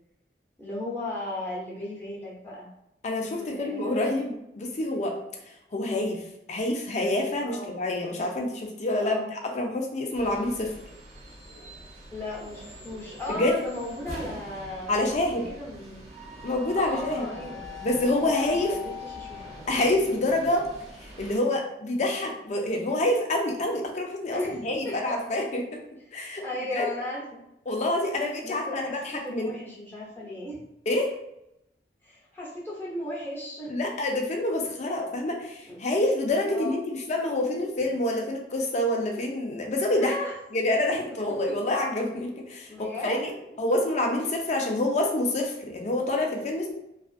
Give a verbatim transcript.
اللي هو اللي بالي بالك بقى. انا شفت فيلم قريب، بصي هو هو هايف هايف هيافه مش طبيعيه، مش عارفه انت شفتيه ولا لا، بتاع اكرم حسني، اسمه العميل صفر. لا ما شفتوش. اه ده بجد، موجود على على شاهد، تقريبا. موجود على اه اه شاهد. ايوه. بس هو بس هايف، ما قدرتش اشوفه. هايف لدرجه اللي هو بيضحك، يعني هو هايف قوي قوي، اكرم حسني اصلا هايف، انا عارفاه. ايوه انا بجد، عارفه. والله العظيم انا ما بقتش بس عارفه انا انا حسيته بضحك فيلم من وحش مش عارفه ليه. ايه. حسيته فيلم وحش. لا ده فيلم مسخره، فاهمه؟ هايف لدرجه ان اه. انت مش فاهمه هو فين الفيلم ولا فين القصه ولا فين، بس هو بيضحك يعني، انا ضحكت والله، والله عجبني. هو بجد. خلاني، هو اسمه العميل صفر عشان هو اسمه صفر، يعني هو طالع في الفيلم